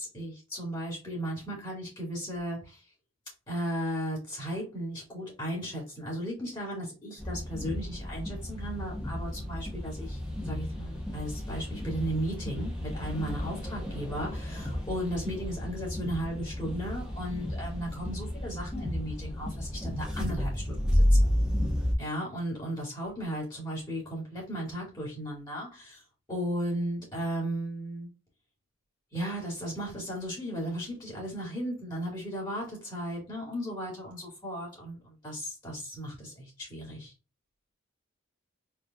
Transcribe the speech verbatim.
ich zum Beispiel manchmal kann ich gewisse, äh, Zeiten nicht gut einschätzen. Also, liegt nicht daran, dass ich das persönlich nicht einschätzen kann, a aber zum Beispiel, dass ich sage ich als Beispiel, ich bin in 'nem Meeting mit einem meiner Auftraggeber und das Meeting ist angesetzt für 'ne halbe Stunde und, ähm, dann kommen so viele Sachen in dem Meeting auf, dass ich dann da anderthalb Stunden sitze. Ja, und und das haut mir halt zum Beispiel komplett meinen Tag durcheinander und, ähm ja, das das macht es dann so schwierig, weil dann verschiebt sich alles nach hinten, dann habe ich wieder Wartezeit, ne, und so weiter und so fort und und das das macht es echt schwierig.